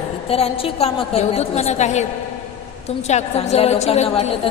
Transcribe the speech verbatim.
इतरांची कामं करण्यात व्यस्त. म्हणत आहेत तुमच्या खूप जवळची व्यक्ती